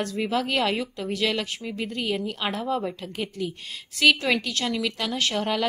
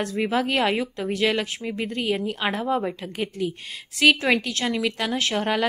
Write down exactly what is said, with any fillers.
आज विभागीय आयुक्त विजयलक्ष्मी बिद्री यांनी आढावा बैठक घेतली। सी ट्वेंटीच्या निमित्तानं शहराला